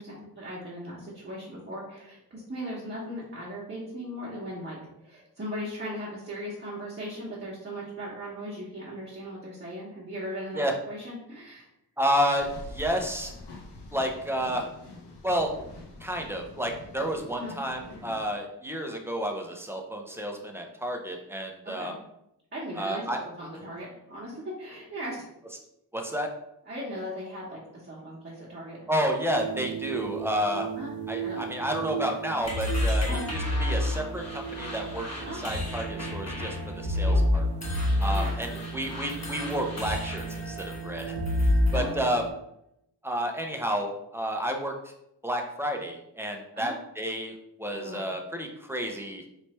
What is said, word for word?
percent, but I've been in that situation before. Because to me, there's nothing that aggravates me more than when, like, somebody's trying to have a serious conversation, but there's so much background noise you can't understand what they're saying. Have you ever been in that Yeah. situation? Uh, yes, like, uh, well, kind of. Like, there was one Uh-huh. time, uh, years ago, I was a cell phone salesman at Target, and Okay. um, I didn't even know uh, they I sold phones at Target, honestly. Interesting. what's what's that? I didn't know that they had, like, a cell phone place at Target. Oh yeah, they do. Uh, Uh-huh. I I mean I don't know about now, but uh, it used to be a separate company that worked inside Target stores just for the sales part. Um, and we we we wore black shirts instead of red. But uh, uh, anyhow, uh, I worked Black Friday, and Uh-huh. that day was uh, pretty crazy